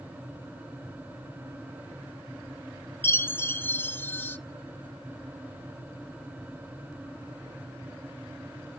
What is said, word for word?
(no speech)